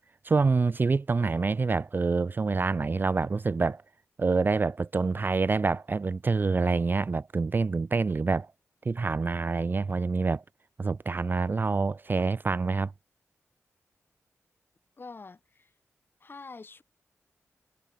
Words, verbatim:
ช่วงชีวิตตรงไหนไหมที่แบบเออช่วงเวลาไหนที่เราแบบรู้สึกแบบเออได้แบบผจญภัยได้แบบแอดเวนเจอร์อะไรเงี้ยแบบตื่นเต้นตื่นเต้นหรือแบบที่ผ่านมาอะไรเงี้ยพอจะมีแบบประสบการณ์มาเล่าแชร์ให้ฟังไหมครับก็ถ้า